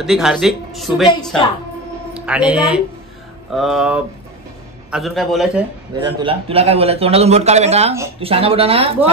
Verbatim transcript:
हार्दिक हार्दिक शुभेच्छा. आणि अजून काय बोलायचंय वेदांत? तुला तुला काय बोलायचं? तोंडातून बोट काढ बेटा, तू शहाणा बोटा ना.